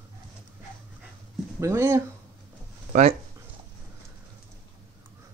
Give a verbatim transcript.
Bring me here. Right.